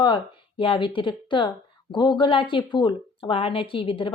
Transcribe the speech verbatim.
फळ या व्यतिरिक्त घोगलाचे फूल वाहण्याची विदर्भ